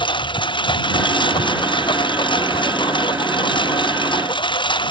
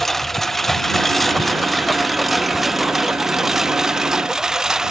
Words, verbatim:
(no speech)